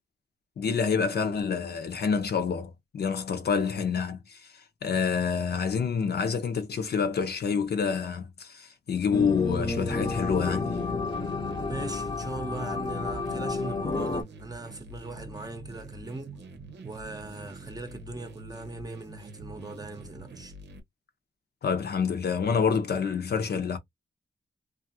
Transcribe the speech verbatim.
دي اللي هيبقى فيها ال- الحنة ان شاء الله. دي انا اخترتها للحنة يعني. آه عايزين عايزك انت تشوف لي بقى بتوع الشاي وكده، يجيبوا شوية حاجات حلوة يعني. ماشي ان شاء الله يا عم، انا متقلقش من الموضوع ده، انا في دماغي واحد معين كده اكلمه وهخلي لك الدنيا كلها مية مية من ناحية الموضوع ده يعني، متقلقش. طيب الحمد لله. وانا برضو بتاع الفرشة اللي